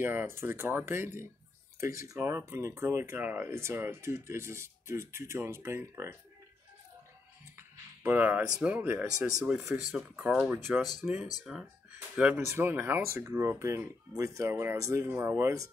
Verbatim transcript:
Uh, for the car painting, fix the car up with an acrylic. Uh, it's a two. It's just there's two tones paint spray. But uh, I smelled it. I said, somebody fixed up a car where Justin is, huh? Because I've been smelling the house I grew up in with uh, when I was living where I was.